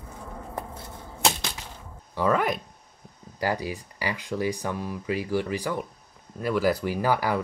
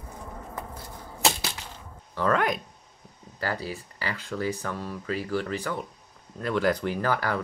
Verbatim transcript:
Alright, that is actually some pretty good result. Nevertheless, we're not out